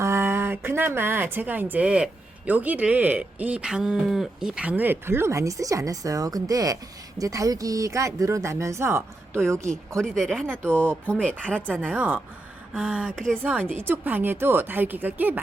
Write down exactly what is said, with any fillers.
아, 그나마 제가 이제 여기를 이 방, 이 방을 별로 많이 쓰지 않았어요. 근데 이제 다육이가 늘어나면서 또 여기 거리대를 하나 또 봄에 달았잖아요. 아, 그래서 이제 이쪽 방에도 다육이가 꽤 많이